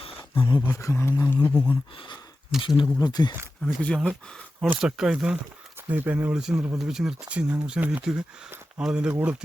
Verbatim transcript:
നമ്മൾ പതുക്കെ നടന്ന് നടന്ന് പോകണം. വിഷുവിൻ്റെ കൂടത്തി ഇടയ്ക്ക് ആൾ അവിടെ സ്റ്റക്കായത്. ഇപ്പോൾ എന്നെ വിളിച്ച് നിർബന്ധിപ്പിച്ച് നിർത്തിച്ച് ഞാൻ കുറച്ച് വെയിറ്റ് ചെയ്ത് ആളതിൻ്റെ കൂടെ